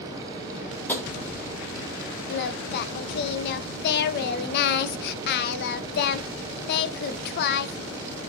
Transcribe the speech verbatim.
Look at the kingdom, they're really nice. I love them, they poop twice.